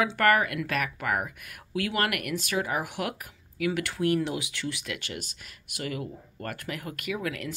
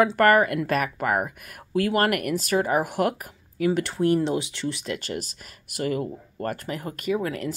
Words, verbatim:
front bar and back bar. We want to insert our hook in between those two stitches. So watch my hook here. We're going to insert